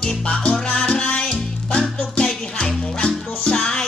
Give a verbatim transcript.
Di pa oraray, bantog kay di hay murang lusay.